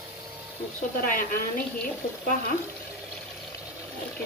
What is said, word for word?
Maksud caanihii qudbaha